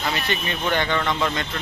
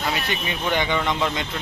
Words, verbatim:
আমি ঠিক মিরপুর এগারো নম্বর মেট্রো